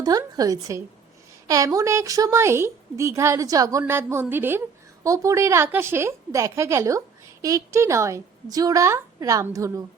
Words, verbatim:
উদ্বোধন হয়েছে। এমন এক সময়েই দীঘার জগন্নাথ মন্দিরের ওপরের আকাশে দেখা গেল একটি নয় জোড়া রামধনু।